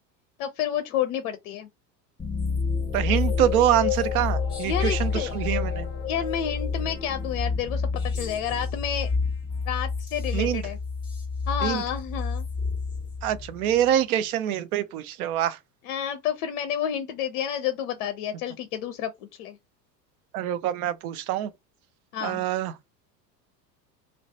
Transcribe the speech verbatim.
तब फिर वो छोड़नी पड़ती है। तो हिंट तो दो आंसर का, ये यार क्वेश्चन तो सुन लिया मैंने। यार मैं हिंट में क्या दूं यार, तेरे को सब पता चल जाएगा। रात में, रात से रिलेटेड है। हाँ हाँ। अच्छा मेरा ही क्वेश्चन मेरे को ही पूछ रहे हो, वाह। तो फिर मैंने वो हिंट दे दिया ना जो तू बता दिया। चल ठीक है, दूसरा पूछ ले। रुको मैं पूछता हूँ। हाँ।